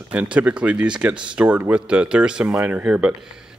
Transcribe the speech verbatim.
And typically these get stored with the, there's some minor here, but